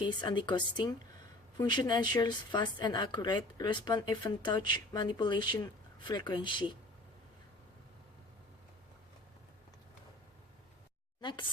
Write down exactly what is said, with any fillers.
based on the costing. Function ensures fast and accurate response even touch manipulation frequency. Next,